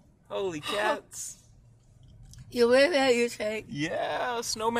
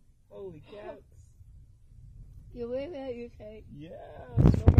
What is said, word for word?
Holy cats. You live there, you take. Yeah, snowman.